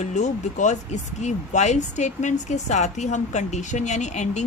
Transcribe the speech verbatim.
loop, because इसकी while statements के साथ ही हम कंडीशन यानी एंडिंग